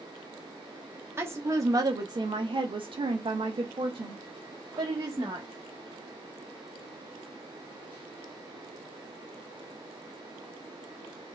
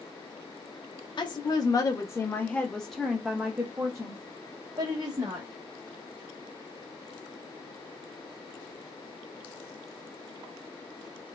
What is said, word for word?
I suppose mother would say my head was turned by my good fortune, but it is not.